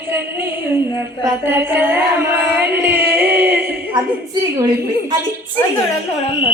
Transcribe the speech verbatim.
അതിച്ചിരി കൂടി അതിച്ചിരി